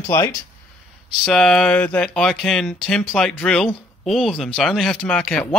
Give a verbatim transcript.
template so that I can template drill all of them. So I only have to mark out one.